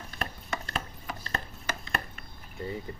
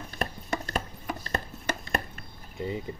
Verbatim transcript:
Oke, kita